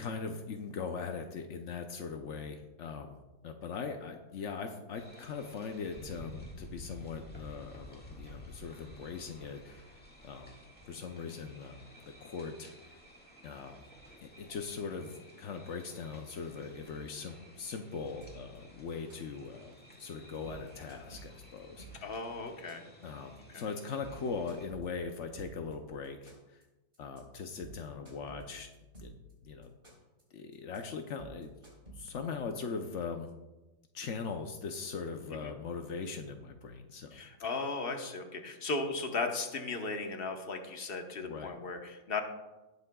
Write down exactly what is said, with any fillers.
kind of you can go at it in that sort of way. Um, uh, but I, I yeah, I, I kind of find it um, to be somewhat, uh, you know, sort of embracing it. Um, for some reason, uh, the court, uh, it, it just sort of kind of breaks down sort of a, a very sim- simple uh, way to uh, sort of go at a task, I suppose. Oh, okay. Um, okay. So it's kind of cool in a way if I take a little break uh, to sit down and watch. It, you know, it actually kind of somehow it sort of um, channels this sort of uh, motivation in my brain. So Oh, I see. Okay. So so that's stimulating enough, like you said, to the right. point where not